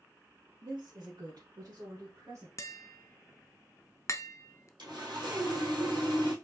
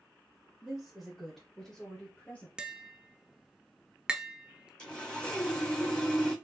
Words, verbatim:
This is a good which is already present.